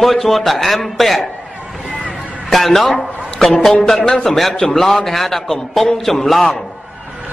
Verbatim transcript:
មួយឈ្មោះតាអាំពាក់កាលនោះកំពង់ទឹកហ្នឹងសម្រាប់ចម្លងគេហៅថាកំពង់ចម្លង